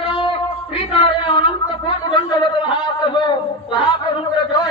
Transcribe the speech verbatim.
श्रीकार्य अनंत कोटि दंडवत महाप्रभु महाप्रभु